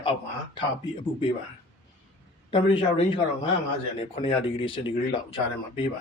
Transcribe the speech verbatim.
အောက်မှာထားပြီးအပူပေးပါ temperature range ကတော့nine fiftyနဲ့nine hundred degree centigrade လောက်ကြားထဲမှာပေးပါ